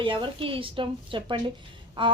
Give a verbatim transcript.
ఎవరికి ఇష్టం చెప్పండి.